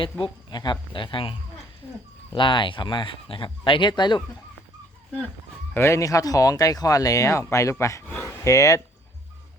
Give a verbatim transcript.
Facebook นะครับแล้วทางไลน์เข้ามานะครับไปเพชรไปลูกเฮ้ยนี่เขาท้องใกล้คลอดแล้วไปลูกไปเพชร